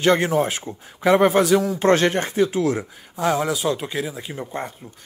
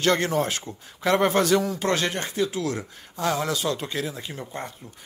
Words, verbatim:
diagnóstico. O cara vai fazer um projeto de arquitetura. Ah, olha só, eu estou querendo aqui meu quarto